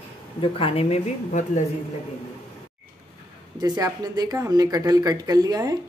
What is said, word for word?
जो खाने में भी बहुत लजीज लगेगी। जैसे आपने देखा हमने कटहल कट कर लिया है